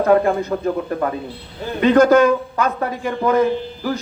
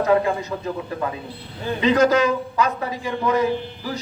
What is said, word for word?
আমি সহ্য করতে পারিনি। বিগত পাঁচ তারিখের পরে দুই